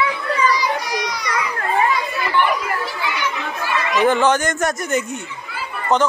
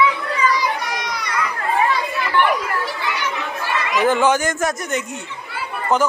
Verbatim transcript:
lozenges আছে দেখি কত